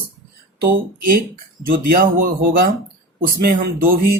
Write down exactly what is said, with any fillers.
तो एक जो दिया हुआ होगा उसमें हम दो भी